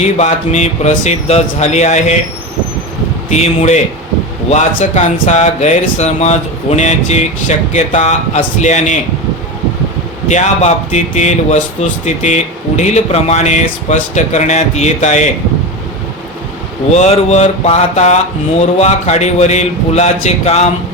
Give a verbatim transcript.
ही बातमी प्रसिद्ध झाली आहे, तीमुळे वाचकांचा गैरसमज होण्याची शक्यता असल्याने त्या बाबतीतील वस्तुस्थिती पुढील प्रमाणे स्पष्ट करण्यात येत आहे। वर वर पाहता मोरवा खाडीवरील पुलाचे काम